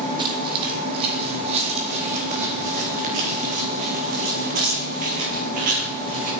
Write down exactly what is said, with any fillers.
(no speech)